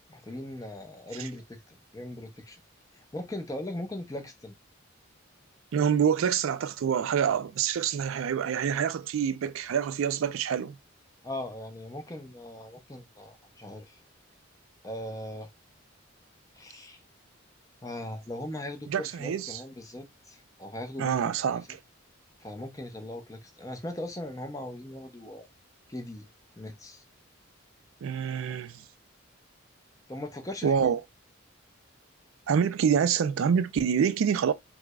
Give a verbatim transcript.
محتاجين ريم بروتكشن ريم بروتكشن ممكن تقول لك ممكن كلاكستون. هم هو كلاكستون اعتقد هو حاجه، بس كلاكستون هياخد فيه باك، هياخد فيه اصلا باكج حلو. اه يعني ممكن ممكن مش عارف آه آه لو هم هياخدوا جاكسون هيز كمان بالذات او هياخدوا اه صعب، فممكن يطلعوا كلاكستون. انا سمعت اصلا ان هم عاوزين ياخدوا كي دي نتس. امم طب ما تفكرش واو عامل بكيدي، عايز انت عامل بكيدي ليه كيدي خلاص